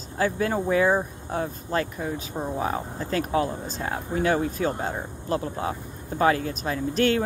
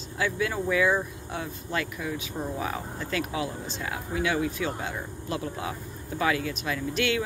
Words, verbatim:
I've been aware of light codes for a while. I think all of us have. We know we feel better, blah, blah, blah. The body gets vitamin D.